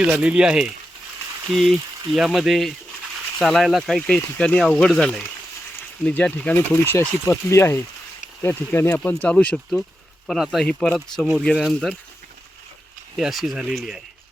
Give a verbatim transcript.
झालेली आहे की यामध्ये चालायला काही काही ठिकाणी अवघड झालं आहे आणि ज्या ठिकाणी थोडीशी अशी पतली आहे त्या ठिकाणी आपण चालू शकतो, पण आता ही परत समोर गेल्यानंतर ही अशी झालेली आहे.